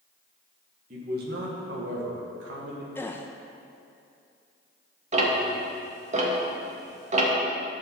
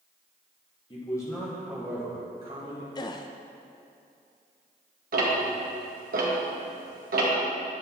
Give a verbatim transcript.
It was not, however, common